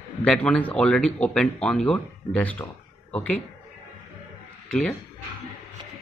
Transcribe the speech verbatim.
that one is already opened on your desktop. Okay, clear?